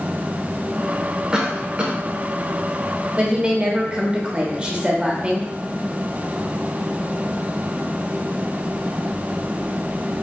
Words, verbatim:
But he may never come to claim it, she said, laughing.